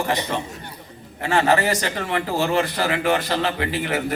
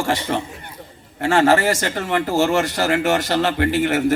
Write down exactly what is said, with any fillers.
கஷ்டம். ஏன்னா நிறைய செட்டில்மெண்ட்டு ஒரு வருஷம் ரெண்டு வருஷம்லாம் பெண்டிங்கில் இருந்து